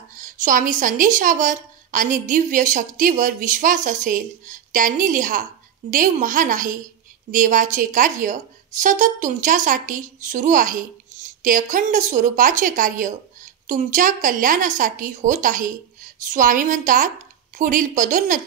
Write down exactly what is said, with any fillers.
स्वामी संदेशावर आणि दिव्य शक्तीवर विश्वास असेल त्यांनी लिहा, देव महान आहे. देवाचे कार्य सतत तुमच्यासाठी सुरू आहे. ते अखंड स्वरूपाचे कार्य तुमच्या कल्याणासाठी होत आहे. स्वामी म्हणतात, पुढील पदोन्नती